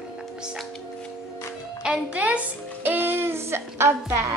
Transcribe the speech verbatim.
So, and this is a bag.